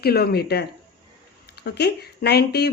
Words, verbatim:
kilometer. Okay, ninety